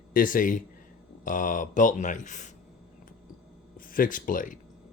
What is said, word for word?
is a uh, belt knife, fixed blade.